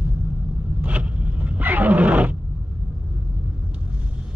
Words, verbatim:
(no speech)